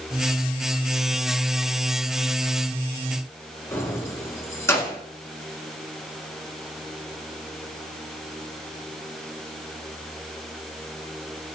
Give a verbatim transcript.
(no speech)